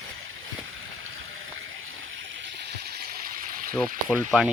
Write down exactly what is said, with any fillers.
જો ફૂલ પાણી